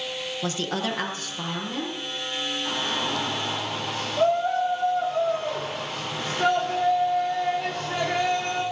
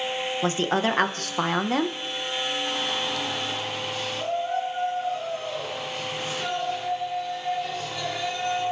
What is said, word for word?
Was the other out to spy on them?